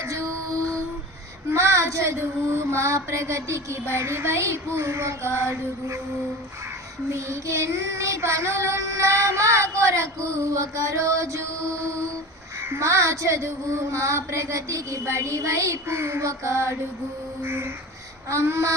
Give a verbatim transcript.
మా చదువు మా ప్రగతికి బడి వైపు ఒక అడుగు. మీకెన్ని పనులున్నా మా కొరకు ఒక రోజు. మా చదువు మా ప్రగతికి బడి వైపు ఒక అడుగు. అమ్మ